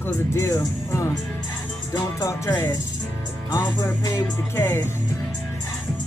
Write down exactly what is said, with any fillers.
Cause a deal, uh, don't talk trash. I don't put a pay with the cash.